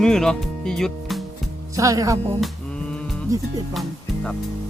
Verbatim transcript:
มือเนาะที่หยุดใช่ครับผมยี่สิบเอ็ดวันครับ